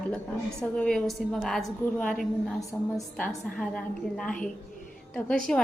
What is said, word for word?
आपलं काम सगळं व्यवस्थित. मग आज गुरुवारी म्हणून असं मस्त असा हार आणलेला आहे. तर कशी